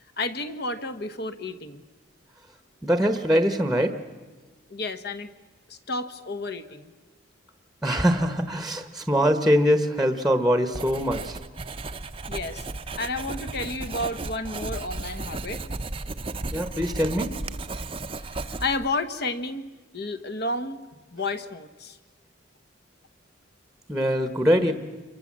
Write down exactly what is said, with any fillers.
I drink water before eating. That helps for digestion, right? Yes, and it stops overeating. Small changes helps our body so much. Yes, and I want to tell you about one more online habit. Yeah, please tell me. I avoid sending l- long voice notes. Well, good idea.